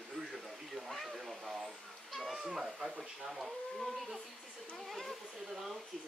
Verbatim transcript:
družijo, da vidijo naše delo, da razumejo, kaj počnemo. Mnogi gasilci so tudi prvi posredovalci.